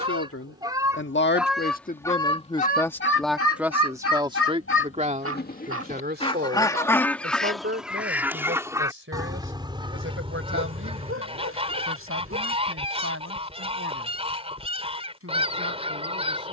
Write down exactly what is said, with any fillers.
children and large-waisted women whose best black dresses fell straight to the ground with generous folds, and sunburnt men who looked as serious as if it were town meeting day, so suddenly came silence and order. To the church below the